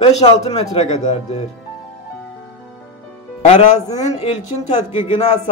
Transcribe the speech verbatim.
beş altı metrə qədərdir. Ərazinin ilkin tədqiqinə əsas